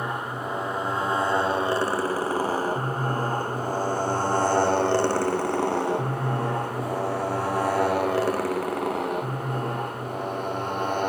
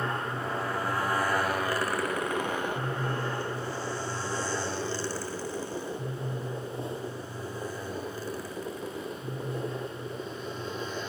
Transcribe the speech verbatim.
(no speech)